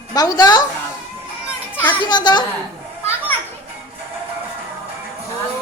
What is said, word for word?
বাবু দাও, কাকিমা দাও।